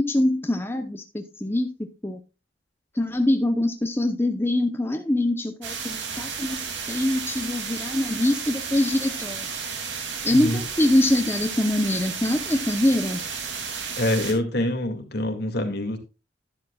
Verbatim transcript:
um cargo específico, sabe? Igual algumas pessoas desenham claramente, eu quero começar como assistente, vou virar analista e depois diretor. Eu não consigo enxergar dessa maneira, sabe, a carreira? É, eu tenho, tenho alguns amigos